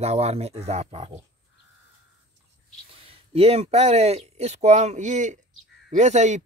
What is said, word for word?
पैदावार में इजाफा हो। ये एम्पायर है, इसको हम ये वैसा ही